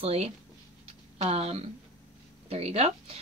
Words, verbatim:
Um, there you go.